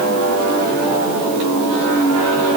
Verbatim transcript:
(no speech)